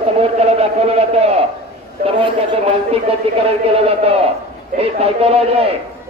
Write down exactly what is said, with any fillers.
समोरच्याला दाखवलं जातं, समोरच्याचं मानसिक खच्चीकरण केलं जातं. हे सायकोलॉजी आहे.